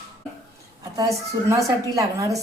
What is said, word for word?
आता सुरणासाठी लागणारं